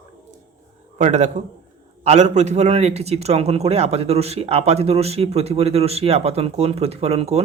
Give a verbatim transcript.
পরেরটা দেখো, আলোর প্রতিফলনের একটি চিত্র অঙ্কন করে আপাতিত রশ্মি আপাতিত রশ্মি প্রতিফলিত রশ্মি আপাতন কোণ প্রতিফলন কোণ